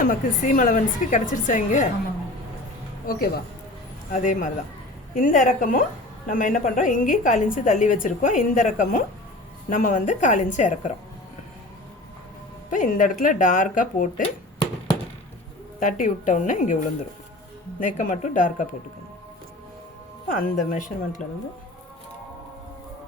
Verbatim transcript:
நமக்கு சீம் அலவன்ஸ்க்கு கிடைச்சிருச்சா இங்க? ஓகேவா? அதே மாதிரி தான் இந்த இறக்கமும் நம்ம என்ன பண்றோம், இங்கேயும் கால் இன்ச்சு தள்ளி வச்சிருக்கோம். இந்த இறக்கமும் நம்ம வந்து கால் இன்ச்சு இறக்குறோம். இப்போ இந்த இடத்துல டார்க்காக போட்டு தட்டி விட்டோன்னா இங்கே விழுந்துடும். நெக்கை மட்டும் டார்க்காக போட்டுக்கணும். இப்போ அந்த மெஷர்மெண்ட்டில் வந்து